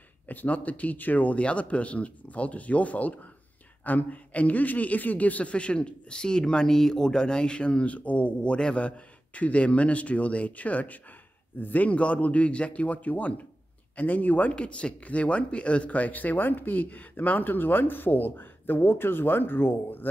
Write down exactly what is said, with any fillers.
It's not the teacher or the other person's fault, it's your fault. Um, and usually if you give sufficient seed money or donations or whatever to their ministry or their church, then God will do exactly what you want. And then you won't get sick, there won't be earthquakes, there won't be, the mountains won't fall, the waters won't roar,